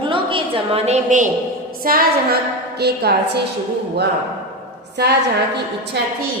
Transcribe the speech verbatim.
मुगलों के ज़माने में शाहजहां के काल से शुरू हुआ। शाहजहां की इच्छा थी